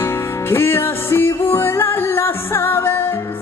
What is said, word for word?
que así vuelan las aves.